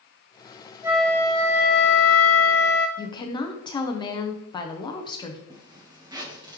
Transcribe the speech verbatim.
You cannot tell a man by the lobster